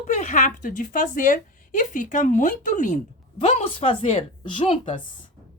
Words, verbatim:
super rápido de fazer e fica muito lindo. Vamos fazer juntas?